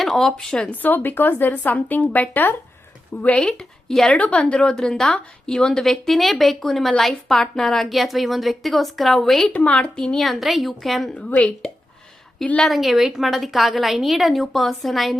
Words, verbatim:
an option. So because there is something better, wait. ಎರಡು ಬಂದಿರೋದ್ರಿಂದ ಈ ಒಂದು ವ್ಯಕ್ತಿನೇ ಬೇಕು ನಿಮ್ಮ ಲೈಫ್ ಪಾರ್ಟ್ನರ್ ಆಗಿ ಅಥವಾ ಈ ಒಂದು ವ್ಯಕ್ತಿಗೋಸ್ಕರ ವೇಟ್ ಮಾಡ್ತೀನಿ ಅಂದ್ರೆ ಯು ಕ್ಯಾನ್ ವೇಟ್. ಇಲ್ಲ ನಂಗೆ wait ಮಾಡೋದಕ್ಕಾಗಲ್ಲ, I need a new person, I